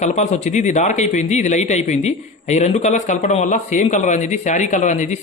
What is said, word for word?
కలపాల్సి వచ్చింది. ఇది డార్క్ అయిపోయింది, ఇది లైట్ అయిపోయింది. ఈ రెండు కలర్స్ కలపడం వల్ల సేమ్ కలర్ అనేది శారీ కలర్ అనేది